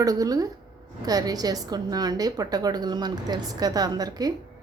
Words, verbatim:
పుట్టగొడుగులు కర్రీ చేసుకుంటున్నాం అండి. పుట్టగొడుగులు మనకు తెలుసు కదా అందరికీ.